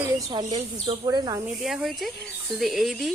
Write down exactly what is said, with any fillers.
Sandal জুতো পরে নামিয়ে দেওয়া হয়েছে। শুধু এই দিক